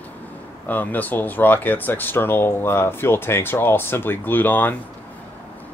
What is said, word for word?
Um, missiles, rockets, external uh, fuel tanks are all simply glued on.